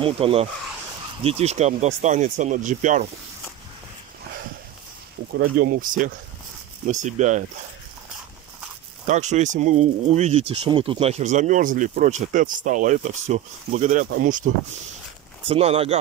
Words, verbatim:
Кому-то детишкам достанется на джи пи ар. Украдем у всех на себя это. Так что если вы увидите, что мы тут нахер замерзли и прочее, ТЭЦ встала, это все благодаря тому, что цена на газ